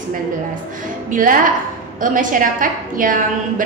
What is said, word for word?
sembilan belas. Bila uh, masyarakat yang